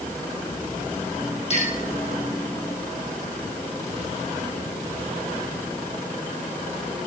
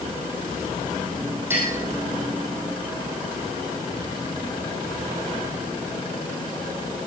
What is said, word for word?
(no speech)